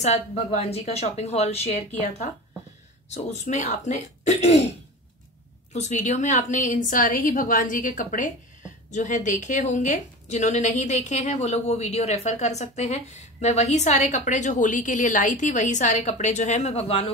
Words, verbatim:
साथ भगवान जी का शॉपिंग हॉल शेयर किया था। सो उसमें आपने उस वीडियो में आपने इन सारे ही भगवान जी के कपड़े जो है देखे होंगे। जिन्होंने नहीं देखे हैं वो लोग वो वीडियो रेफर कर सकते हैं। मैं वही सारे कपड़े जो होली के लिए लाई थी, वही सारे कपड़े जो है मैं भगवानों